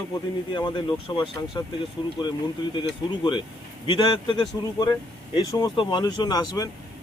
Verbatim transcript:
প্রতিনিধি আমাদের লোকসভার সাংসদ থেকে শুরু করে মন্ত্রী থেকে শুরু করে বিধায়ক থেকে শুরু করে এই সমস্ত মানুষজন আসবেন।